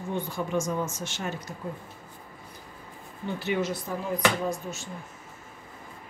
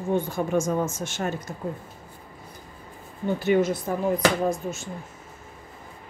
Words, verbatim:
Воздух образовался, шарик такой. Внутри уже становится воздушно.